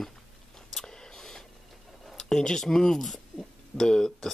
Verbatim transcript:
and just move the the